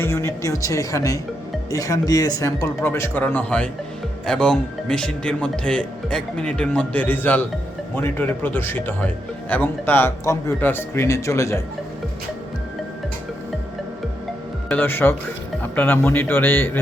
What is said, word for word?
ইউনিটটি হচ্ছে এখানে, এখান দিয়ে স্যাম্পল প্রবেশ করানো হয় এবং মেশিনটির মধ্যে এক মিনিটের মধ্যে রেজাল্ট মনিটরে প্রদর্শিত হয় এবং তা কম্পিউটার স্ক্রিনে চলে যায়। দর্শক, আপনারা মনিটরে